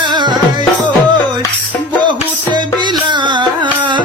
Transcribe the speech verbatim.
বহুতে